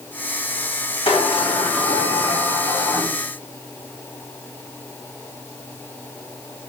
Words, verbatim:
(no speech)